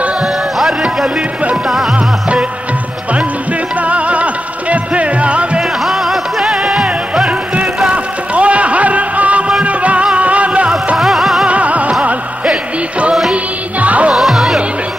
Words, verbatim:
हर गली पता है बंडदा इथे आवे हाथे बंडदा ओ हर आमन वाला साल एदी कोई ना